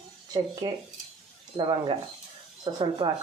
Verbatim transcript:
ಚಕ್ಕೆ ಲವಂಗ ಸೊ ಸ್ವಲ್ಪ